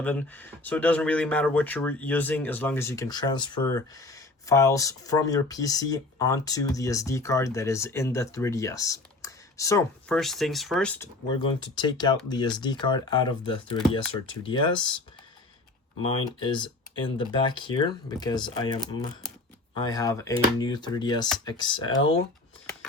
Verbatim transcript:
So it doesn't really matter what you're using as long as you can transfer files from your P C onto the S D card that is in the three D S. So first things first, we're going to take out the S D card out of the three D S or two D S. Mine is in the back here because I am I have a new three D S X L.